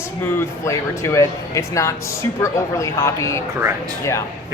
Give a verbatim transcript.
smooth flavor to it. It's not super overly hoppy. Correct. Yeah.